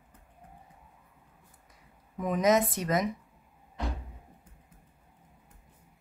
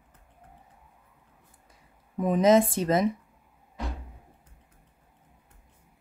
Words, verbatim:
مناسبا